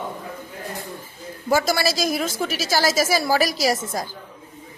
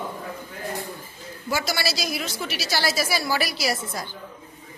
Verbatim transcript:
বর্তমানে যে হিরোর স্কুটিটি চালাইতেছেন মডেল কি আছে স্যার?